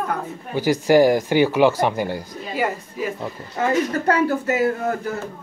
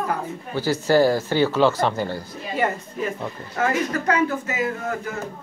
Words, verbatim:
time. Which is uh, three o'clock, something like this? Yes, yes. Okay. Uh, it depends of the, uh, the